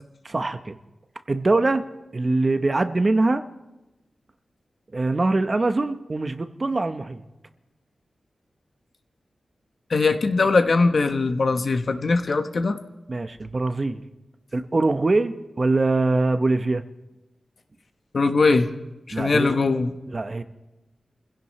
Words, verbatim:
صح كده. الدولة اللي بيعدي منها نهر الأمازون ومش بتطل على المحيط. هي أكيد دولة جنب البرازيل، فاديني اختيارات كده. ماشي، البرازيل، الأوروغواي، ولا بوليفيا؟ أوروجواي، عشان لا هي اللي هي جوه. لا هي